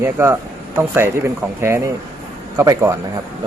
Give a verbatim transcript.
เนี่ยก็ต้องใส่ที่เป็นของแท้นี่เข้าไปก่อนนะครับ